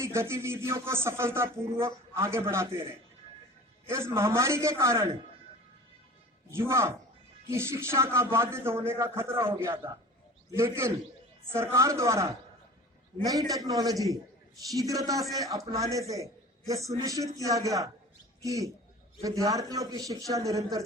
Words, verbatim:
गतिविधियों को सफलतापूर्वक आगे बढ़ाते रहे। इस महामारी के कारण युवा की शिक्षा का बाधित होने का खतरा हो गया था, लेकिन सरकार द्वारा नई टेक्नोलॉजी शीघ्रता से अपनाने से यह सुनिश्चित किया गया कि विद्यार्थियों की शिक्षा निरंतर